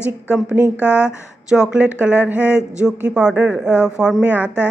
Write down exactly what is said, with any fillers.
Magic company का chocolate colour है जो कि पाउडर फॉर्म में आता है।